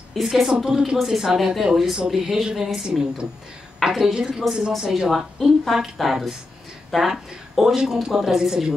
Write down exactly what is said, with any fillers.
Esqueçam tudo o que vocês sabem até hoje sobre rejuvenescimento. Acredito que vocês vão sair de lá impactados, tá? Hoje conto com a presença de